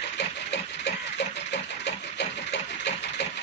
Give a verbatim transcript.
(no speech)